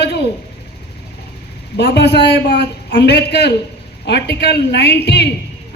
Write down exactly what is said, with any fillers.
రోజు Babasaheb Ambedkar article nineteen